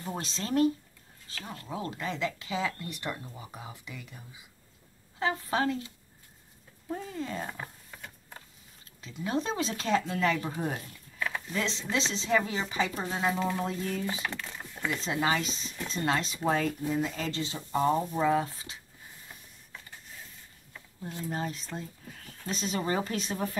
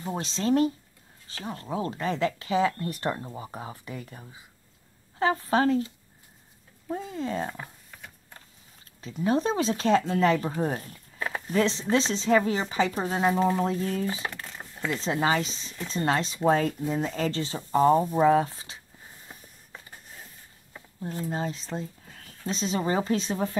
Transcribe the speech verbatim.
Boy, see me? She's on a roll today. That cat, and he's starting to walk off. There he goes. How funny. Well, didn't know there was a cat in the neighborhood. This this is heavier paper than I normally use, but it's a nice it's a nice weight. And then the edges are all roughed really nicely. This is a real piece of a